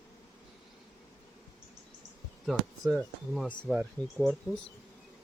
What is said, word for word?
Так, це у нас верхній корпус.